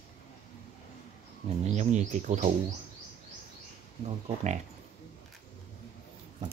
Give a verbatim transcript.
Nhìn nó giống như cây cổ thụ, có cốt nạc. Mặt